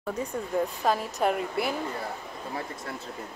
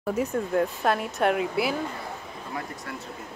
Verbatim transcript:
So this is the sanitary bin. Yeah, automatic sanitary bin.